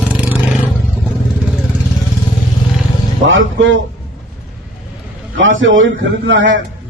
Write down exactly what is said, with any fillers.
भारत को कहां से ऑयल खरीदना है,